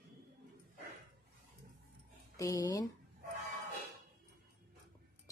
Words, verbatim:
तीन